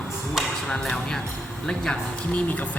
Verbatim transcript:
เพราะฉะนั้นแล้วเนี่ยและอย่างที่นี่มีกาแฟ